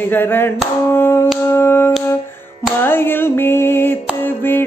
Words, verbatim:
மயில் மீது